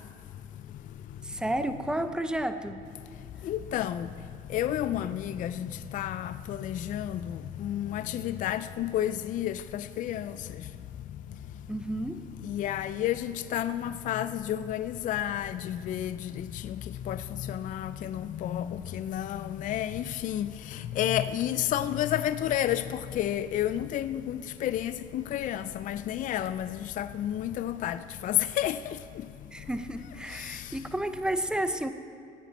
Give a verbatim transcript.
Sério? Qual é o projeto? Então, eu e uma amiga, a gente está planejando uma atividade com poesias para as crianças. Uhum. E aí a gente está numa fase de organizar, de ver direitinho o que, que pode funcionar, o que não pode, o que não, né? Enfim. É, e são duas aventureiras, porque eu não tenho muita experiência com criança, mas nem ela, mas a gente está com muita vontade de fazer. E como é que vai ser assim?